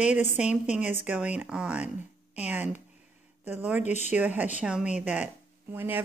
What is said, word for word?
Today the same thing is going on, and the Lord Yeshua has shown me that whenever